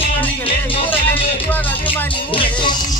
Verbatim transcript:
அதிகமாக